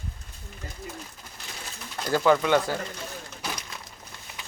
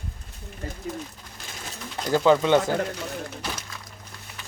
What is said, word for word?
এই যে পার্পল আছে